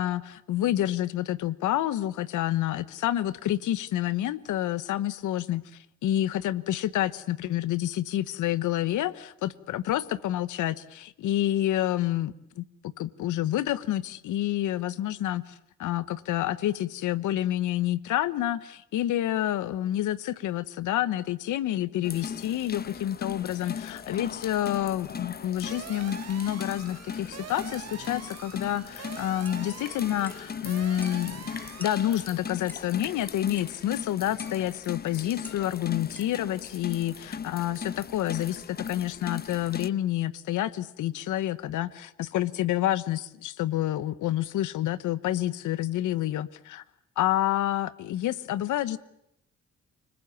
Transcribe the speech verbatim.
выдержать вот эту паузу, хотя она это самый вот критичный момент, э, самый сложный. И хотя бы посчитать, например, до десяти в своей голове, вот пр- просто помолчать и эм, к- уже выдохнуть и, возможно, а, как-то ответить э, более-менее нейтрально или э, не зацикливаться, да, на этой теме или перевести ее каким-то образом. Ведь э, в жизни много разных таких ситуаций случается, когда ам, действительно м, да, нужно доказать свое мнение, это имеет смысл, да, отстоять свою позицию, аргументировать и все такое. Зависит это, конечно, от э, времени, обстоятельств и человека, да, насколько тебе важно, с- чтобы у- он услышал, да, твою позицию и разделил ее. А, ес- а бывает же